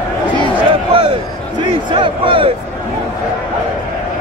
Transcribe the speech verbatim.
¡Sí se puede! ¡Sí se puede!